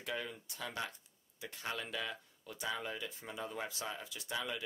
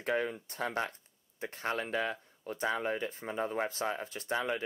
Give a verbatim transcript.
go and turn back the calendar or download it from another website. I've just downloaded